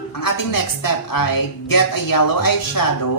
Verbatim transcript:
Ang ating next step ay get a yellow eyeshadow.